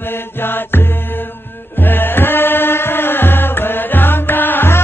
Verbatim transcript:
Judge